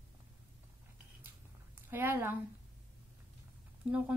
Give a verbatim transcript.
Kaya lang, no